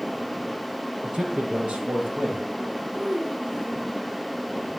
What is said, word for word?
It took the girls fourth grade.